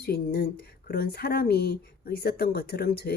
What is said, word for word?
수 있는 그런 사람이 있었던 것처럼 저의